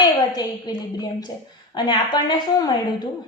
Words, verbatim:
વચ્ચે ઇક્વિલિબ્રિયમ છે અને આપણને શું મળ્યું હતું?